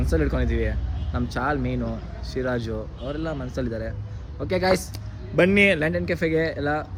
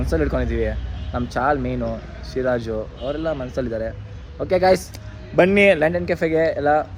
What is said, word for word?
ಮನಸ್ಸಲ್ಲಿ ಇಟ್ಕೊಂಡಿದ್ದೀವಿ. ನಮ್ಮ ಚಾಲ್ ಮೇನು ಶಿರಾಜು ಅವರೆಲ್ಲ ಮನಸ್ಸಲ್ಲಿದ್ದಾರೆ. ಓಕೆ ಗಾಯ್ಸ್, ಬನ್ನಿ ಲಂಡನ್ ಕೆಫೆಗೆ ಎಲ್ಲ